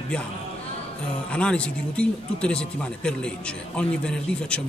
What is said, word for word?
Abbiamo eh, analisi di routine tutte le settimane per legge, ogni venerdì facciamo